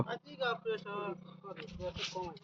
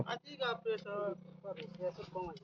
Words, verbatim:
Aqui, a pressão,